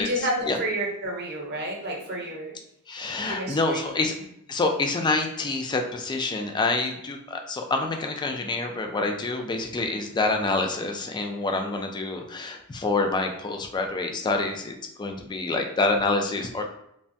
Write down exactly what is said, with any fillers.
You just have it Yeah. for your career, right? Like for your No, so it's industry. so it's an I T set position. I do uh, so I'm a mechanical engineer, but what I do basically is data analysis. And what I'm going to do for my postgraduate studies, it's going to be like data analysis or